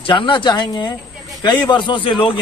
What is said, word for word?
जानना चाहेंगे, कई वर्षों से लोग